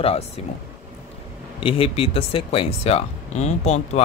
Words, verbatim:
próximo. E repita a sequência, ó. um ponto